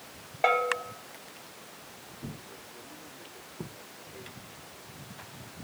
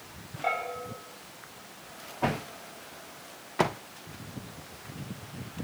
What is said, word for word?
(no speech)